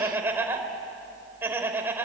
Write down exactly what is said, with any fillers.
(no speech)